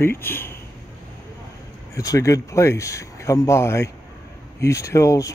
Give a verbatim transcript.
It's a good place. Come by. East Hills